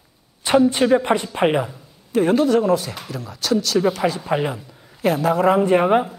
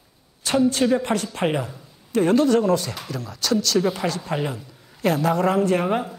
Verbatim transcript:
천칠백팔십팔 년, 연도도 적어 놓으세요. 이런 거. 천칠백팔십팔 년. 예, 나그랑지아가